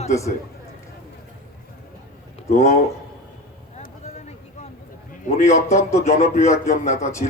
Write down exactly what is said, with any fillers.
তো উনি অত্যন্ত জনপ্রিয় একজন নেতা ছিলেন।